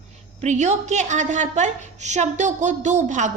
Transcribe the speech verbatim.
प्रयोग के आधार पर शब्दों को दो भागों